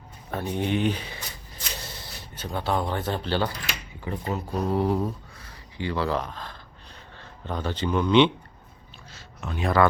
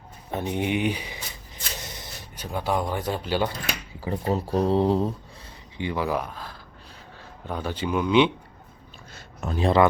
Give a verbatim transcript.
आणि सगळं आता आवरायचं आहे आपल्याला. इकडं कोण कोण, ही बघा राधाची मम्मी आणि ह्या राधा